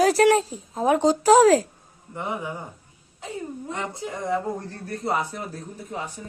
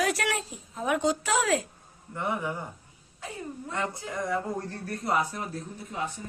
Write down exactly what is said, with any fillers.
হয়েছে নাকি আবার করতে হবে দাদা দাদা এই ওই দিক দেখি আসে বা দেখুন তো কেউ আসে।